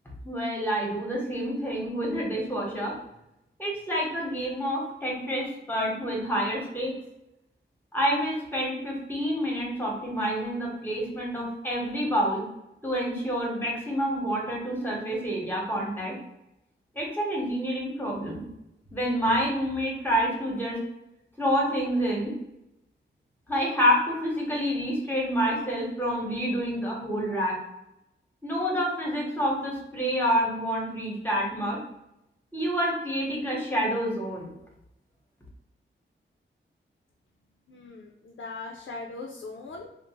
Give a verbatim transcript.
Well, I do the same thing with the dishwasher. It's like a game of Tetris but with higher stakes. I will spend fifteen minutes optimizing the placement of every bowl to ensure maximum water to surface area contact. It's an engineering problem. When my roommate tries to just throw things in, I have to physically restrain myself from redoing the whole rack. No, the physics of the spray art won't reach that much. You are creating a shadow zone. Hmm, the shadow zone.